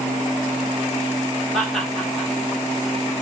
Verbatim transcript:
(no speech)